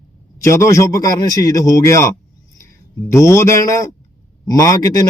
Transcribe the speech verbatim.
ਜਦੋਂ ਸ਼ੁਭਕਰਨ ਸ਼ਹੀਦ ਹੋ ਗਿਆ ਦੋ ਦਿਨ ਮਾਂ ਕਿਤੇ